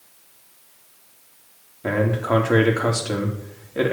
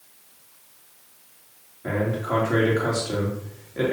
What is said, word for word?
And, contrary to custom, it